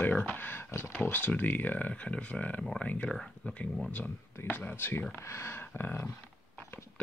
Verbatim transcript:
there, as opposed to the uh, kind of uh, more angular looking ones on these lads here. Um,